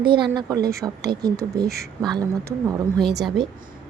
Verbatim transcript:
দিয়ে রান্না করলে সবটাই কিন্তু বেশ ভালো মতো নরম হয়ে যাবে।